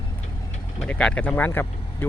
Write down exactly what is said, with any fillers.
บรรยากาศการทำงานครับอยู่